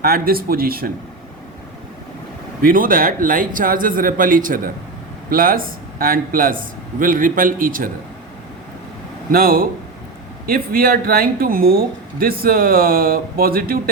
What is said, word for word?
at this position. We know that like charges repel each other. Plus and plus will repel each other. Now, if we are trying to move this uh, positive